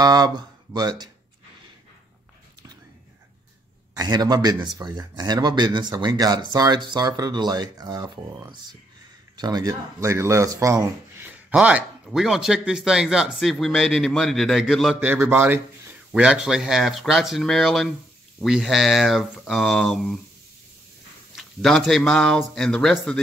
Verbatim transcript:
job, but I handled my business for you. I handled my business. I went and got it. Sorry, sorry for the delay. Uh, for let's see, trying to get Lady Love's phone. All right, we're gonna check these things out to see if we made any money today. Good luck to everybody. We actually have Scratch in Maryland. We have um, Dante Miles, and the rest of the